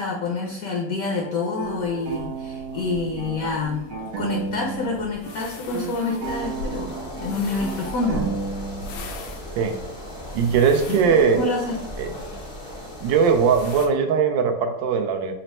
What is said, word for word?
a ponerse al día de todo y, y a conectarse, reconectarse con sus amistades, pero en un nivel profundo. Sí. ¿Y crees que...? ¿Cómo lo haces? Eh, yo igual, bueno, yo también me reparto en la universidad.